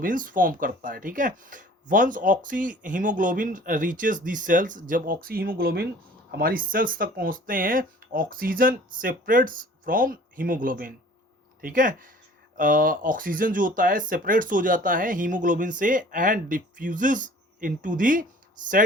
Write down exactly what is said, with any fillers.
Haemoglobins form करता है, ठीक है। वंस ऑक्सी हीमोग्लोबिन रीचेस दी सेल्स, जब ऑक्सी हीमोग्लोबिन हमारी सेल्स तक पहुंचते हैं, ऑक्सीजन सेपरेट्स फ्रॉम हीमोग्लोबिन, ठीक है। ऑक्सीजन uh, जो होता है सेपरेट्स हो जाता है हीमोग्लोबिन से and diffuses into the cell